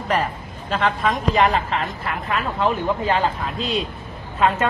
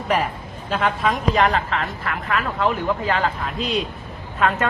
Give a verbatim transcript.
แบบนะครับทั้งพยานหลักฐานถามค้านของเขาหรือว่าพยานหลักฐานที่ทางเจ้า